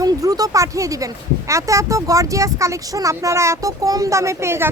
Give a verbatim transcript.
এবং দ্রুত পাঠিয়ে দিবেন। এত এত গর্জিয়াস কালেকশন আপনারা এত কম দামে পেয়ে যাচ্ছেন।